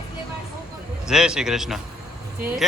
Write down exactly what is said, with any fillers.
Jay Shri Krishna.